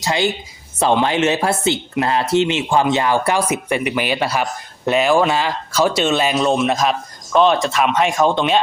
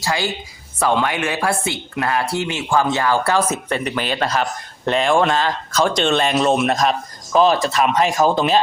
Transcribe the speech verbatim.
ใช้เสาไม้เลื้อยพลาสติกนะฮะที่มีความยาวเก้าสิบเซนติเมตรนะครับแล้วนะเขาเจอแรงลมนะครับก็จะทำให้เขาตรงเนี้ย